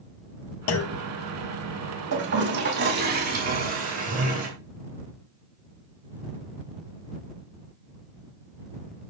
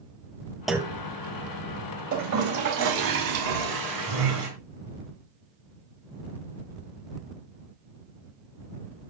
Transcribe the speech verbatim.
(no speech)